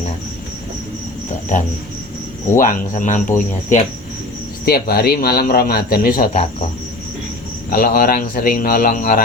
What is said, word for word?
dan uang semampunya. Setiap setiap hari malam Ramadan itu sedekah. Kalau orang sering nolong orang